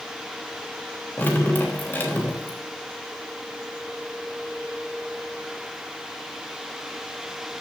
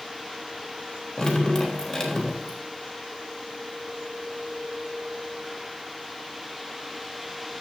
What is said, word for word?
(no speech)